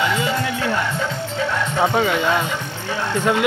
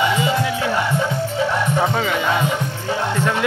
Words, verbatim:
Apa gak ya? Bisa beli